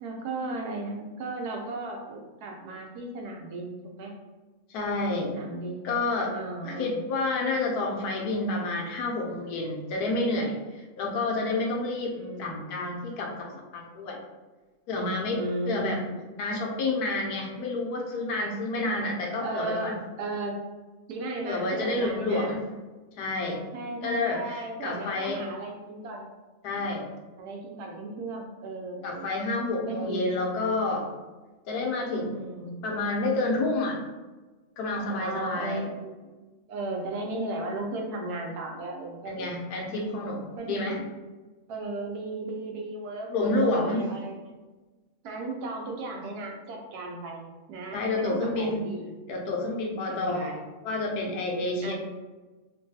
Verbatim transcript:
แล้วก็อะไรนะก็เราก็กลับมาที่สนามบินถูกไหมใช่สนามบินก็อ่าคิดว่าน่าจะจองไฟล์บินประมาณห้าหกโมงเย็นจะได้ไม่เหนื่อยแล้วก็จะได้ไม่ต้องรีบอืจากกามรที่กลับจากสปันด้วยเผื่อมาไม่อืเผื่อแบบมนาช้อปปิ้งนานไงไม่รู้ว่าซื้อนานซื้อไม่นานอ่ะแต่ก็เออเผื่อไว้ก่อนเออดีมากดีมากเผื่อไว้จะได้หลวมๆใช่ใช่ใช่ใช่ก็จะแบบเพราะเดี๋ยวเรากลับไฟล์ต้องหาอะไรกินก่อนใช่ หาอะไรกินก่อนเพื่อมๆเออกลับไฟห้าหกโมงก็ดีเย็นแล้วก็จะได้มาถึงอืมประมาณไม่เกินทุ่มอ่ะกำลังสอ๋อบายสบายเออเออจะได้ไม่เหนื่อยวันรุ่งขึ้นทำงานต่อด้วยเออก็ดีเป็นไงแผนทริปของหนูก็ดีดีไหมเออดีดีดีเวิร์กหลวมหลวมเดี๋ยวเอาอะไรกินงั้นจองทุกอย่างให้นะจัดการไปนะใช่เดี๋ยวตั๋วเครื่องบินสแตนดีเดี๋ยวตั๋วเครื่องบินปอจองได้ว่าจะเป็นแอร์เอเชียอ่ะ